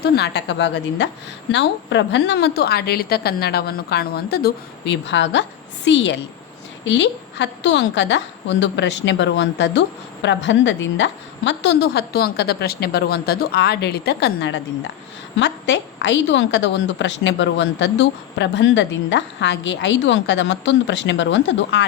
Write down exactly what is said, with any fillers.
ಮತ್ತು ನಾಟಕ ಭಾಗದಿಂದ ನಾವು ಪ್ರಬಂಧ ಮತ್ತು ಆಡಳಿತ ಕನ್ನಡವನ್ನು ಕಾಣುವಂಥದ್ದು ವಿಭಾಗ ಸಿಯಲ್ಲಿ. ಇಲ್ಲಿ ಹತ್ತು ಅಂಕದ ಒಂದು ಪ್ರಶ್ನೆ ಬರುವಂಥದ್ದು ಪ್ರಬಂಧದಿಂದ, ಮತ್ತೊಂದು ಹತ್ತು ಅಂಕದ ಪ್ರಶ್ನೆ ಬರುವಂಥದ್ದು ಆಡಳಿತ ಕನ್ನಡದಿಂದ, ಮತ್ತು ಐದು ಅಂಕದ ಒಂದು ಪ್ರಶ್ನೆ ಬರುವಂಥದ್ದು ಪ್ರಬಂಧದಿಂದ, ಹಾಗೆ ಐದು ಅಂಕದ ಮತ್ತೊಂದು ಪ್ರಶ್ನೆ ಬರುವಂಥದ್ದು